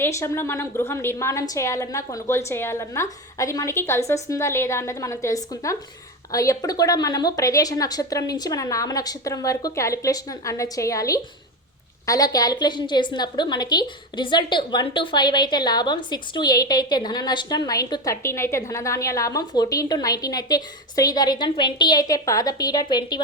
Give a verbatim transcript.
దేశంలో మనం గృహం నిర్మాణం చేయాలన్నా కొనుగోలు చేయాలన్నా అది మనకి కలిసి వస్తుందా లేదా అన్నది మనం తెలుసుకుందాం. ఎప్పుడు కూడా మనము ప్రదేశ నక్షత్రం నుంచి మన నామ నక్షత్రం వరకు క్యాలిక్యులేషన్ అన్నది చేయాలి. అలా క్యాలిక్యులేషన్ చేసినప్పుడు మనకి రిజల్ట్ వన్ టు ఫైవ్ అయితే లాభం, సిక్స్ టు ఎయిట్ అయితే ధన నష్టం, నైన్ టు థర్టీన్ అయితే ధనధాన్య లాభం, ఫోర్టీన్ టు నైన్టీన్ అయితే స్త్రీ దరిద్రం, ట్వంటీ అయితే పాదపీడ, ట్వంటీ